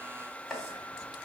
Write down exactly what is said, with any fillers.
(no speech)